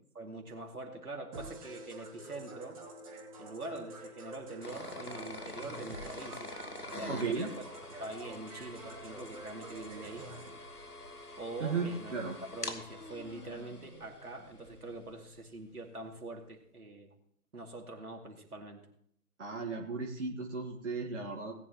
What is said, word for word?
fue mucho más fuerte. Claro, lo que pasa es que, que el epicentro, el lugar donde se generó el temblor, fue en el interior de mi provincia. Okay. Ahí en Chile, por ejemplo, que realmente vienen de ahí. O uh-huh, en claro. otra provincia, fue literalmente acá, entonces creo que por eso se sintió tan fuerte, eh, nosotros, ¿no? Principalmente. Ah, ya, pobrecitos todos ustedes, la verdad.